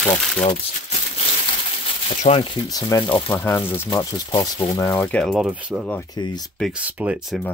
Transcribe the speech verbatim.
cloth gloves. I try and keep cement off my hands as much as possible now. I get a lot of like these big splits in my